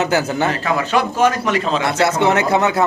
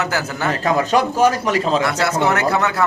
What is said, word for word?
খামার সব অনেক মালিক খামার আছে, আজকে অনেক খামার